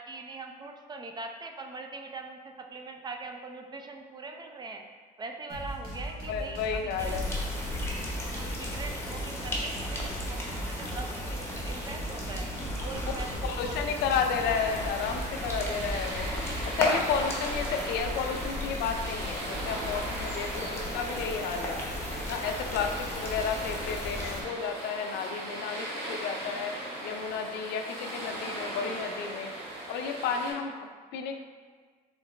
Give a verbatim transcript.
कि नहीं हम फ्रूट्स तो नहीं खाते पर मल्टीविटामिन के सप्लीमेंट खा के हमको न्यूट्रिशन पूरे मिल रहे हैं, वैसे वाला हो गया है कि वही नहीं वही अभी हाल है। तो सिगरेट स्मोकिंग करते हैं तो उसका उससे लंग्स पे इम्पैक्ट होता है, वो वो इम्पैक्ट पोल्यूशन ही करा दे रहा है, आराम से करा दे रहा है हमें। अच्छा ये पॉल्यूशन जैसे एयर पॉल्यूशन की ये बात नहीं है, जैसे हम बहुत में देश उसका भी यही हाल है ना, ऐसे प्लास्टिक वगैरह फेंक देते हैं, वो जाता है नाली में, नाली से जाता है यमुना जी या किसी भी नदी में, बड़ी नदी में, और ये पानी हम पीने